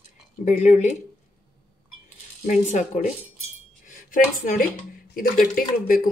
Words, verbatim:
ಬೆಳ್ಳುಳ್ಳಿ, ಮೆಣಸು ಹಾಕ್ಕೊಳ್ಳಿ. ಫ್ರೆಂಡ್ಸ್ ನೋಡಿ, ಇದು ಗಟ್ಟಿಗೆ ರುಬ್ಬಬೇಕು,